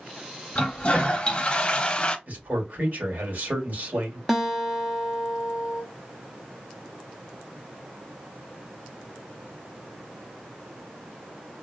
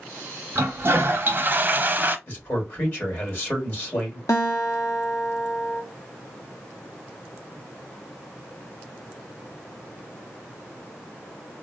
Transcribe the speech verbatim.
This poor creature had a certain slight...